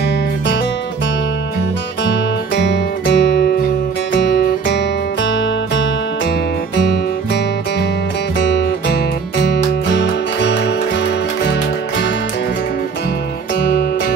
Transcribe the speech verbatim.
(no speech)